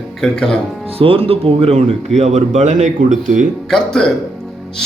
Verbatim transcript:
கேட்கலாம். சோர்ந்து போகிறவனுக்கு அவர் பலனை கொடுத்து, கர்த்தர்